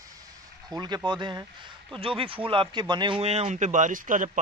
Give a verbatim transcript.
फूल के पौधे हैं, तो जो भी फूल आपके बने हुए हैं उन पे बारिश का जब